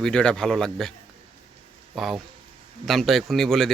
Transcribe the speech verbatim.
ভিডিওটা ভালো লাগবে। ওয়াও, দামটা এখনই বলে